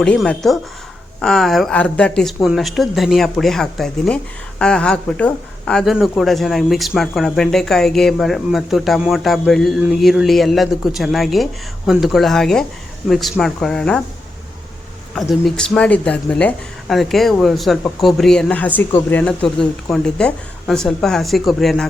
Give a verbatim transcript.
ಪುಡಿ ಮತ್ತು ಅರ್ಧ ಟೀ ಸ್ಪೂನ್ನಷ್ಟು ಧನಿಯಾ ಪುಡಿ ಹಾಕ್ತಾಯಿದ್ದೀನಿ. ಹಾಕ್ಬಿಟ್ಟು ಅದನ್ನು ಕೂಡ ಚೆನ್ನಾಗಿ ಮಿಕ್ಸ್ ಮಾಡ್ಕೊಳ್ಳೋ. ಬೆಂಡೆಕಾಯಿಗೆ ಮತ್ತು ಟೊಮೊಟೊ ಬೆಳ್ ಈರುಳ್ಳಿ ಎಲ್ಲದಕ್ಕೂ ಚೆನ್ನಾಗಿ ಹೊಂದ್ಕೊಳ್ಳೋ ಹಾಗೆ ಮಿಕ್ಸ್ ಮಾಡ್ಕೊಳ್ಳೋಣ. ಅದು ಮಿಕ್ಸ್ ಮಾಡಿದ್ದಾದಮೇಲೆ ಅದಕ್ಕೆ ಸ್ವಲ್ಪ ಕೊಬ್ಬರಿಯನ್ನು ಹಸಿ ಕೊಬ್ಬರಿಯನ್ನು ತುರಿದು ಇಟ್ಕೊಂಡಿದ್ದೆ, ಒಂದು ಸ್ವಲ್ಪ ಹಸಿ ಕೊಬ್ಬರಿಯನ್ನು